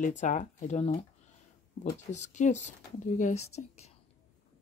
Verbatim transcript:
later, I don't know, but it's cute. What do you guys think?